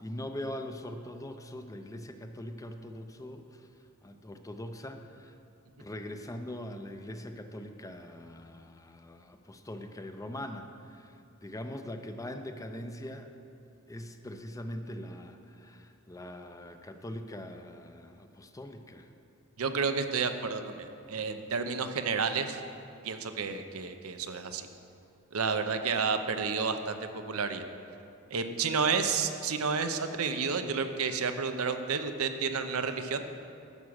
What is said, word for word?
y no veo a los ortodoxos, la Iglesia Católica ortodoxo, ortodoxa, regresando a la Iglesia Católica apostólica y romana. Digamos, la que va en decadencia es precisamente la, la católica apostólica. Yo creo que estoy de acuerdo con él. En términos generales, pienso que, que, que eso es así. La verdad que ha perdido bastante popularidad. Eh, si, no es, si no es atrevido, yo lo que quisiera preguntar a usted, ¿usted tiene alguna religión?